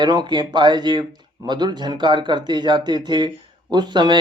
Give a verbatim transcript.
पैरों के पायजेब मधुर झनकार करते जाते थे। उस समय